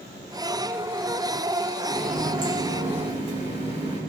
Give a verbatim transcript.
(no speech)